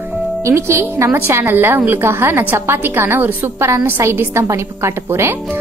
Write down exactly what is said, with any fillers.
இன்னைக்கு நம்ம சேனல்ல உங்களுக்காக நான் சப்பாத்திக்கான ஒரு சூப்பரான சைட் டிஷ் தான் பண்ணி காட்ட போறேன்.